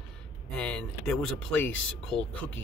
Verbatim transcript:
and there was a place called Cookie